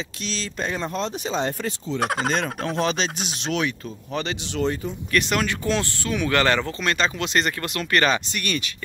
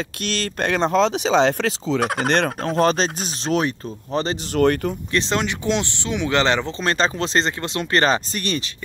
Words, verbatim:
Aqui pega na roda, sei lá, é frescura, entenderam? Então roda dezoito, roda dezoito. Questão de consumo, galera, vou comentar com vocês aqui, vocês vão pirar. Seguinte,